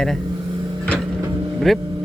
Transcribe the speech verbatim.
นะ grip